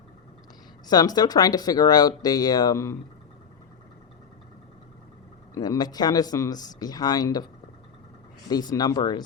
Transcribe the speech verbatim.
So I'm still trying to figure out the, um, the mechanisms behind these numbers.